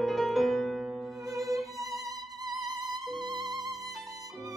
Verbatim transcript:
(no speech)